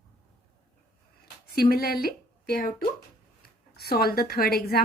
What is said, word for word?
Similarly, we have to solve the third example.